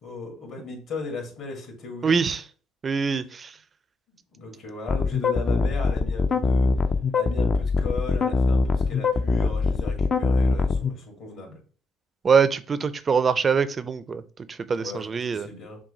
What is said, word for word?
au, au badminton et la semelle, elle s'était ouverte. Oui, oui, oui. Donc euh, voilà, donc j'ai donné à ma mère, elle a mis un peu de, elle a mis un peu de colle, elle a fait un peu ce qu'elle a pu, alors je les ai récupérés, là, ils sont, ils sont convenables. Ouais, tu peux, tant que tu peux remarcher avec, c'est bon, quoi. Tant que tu fais pas des Ouais, singeries. c'est euh. c'est bien.